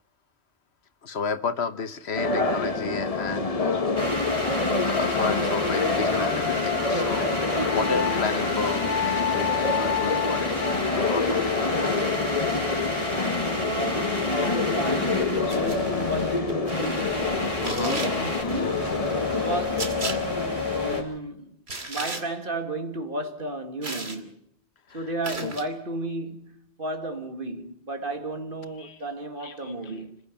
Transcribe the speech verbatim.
So a part of this A I technology and uh, apart from education and everything. So what are you planning for in the future? You are going for any course? Uh-huh. because um, my friends are going to watch the new movie, so they are invite to me for the movie, but I don't know the name of the movie.